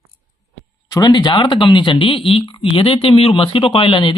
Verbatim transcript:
చూడండి, జాగ్రత్తగా గమనించండి. ఈ ఏదైతే మీరు మస్కిటో కాయిల్ అనేది